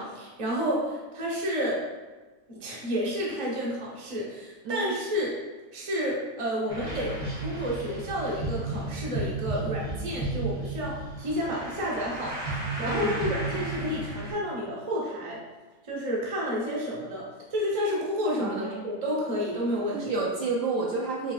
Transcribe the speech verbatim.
然后它是也是开卷考试，但是是呃我们得通过学校的一个考试的一个软件，就我们需要提前把它下载好，然后这个软件是可以查看到你的后台，就是看了一些什么的，就是像是 Google 什么的，你都可以都没有问题，有记录，就它可以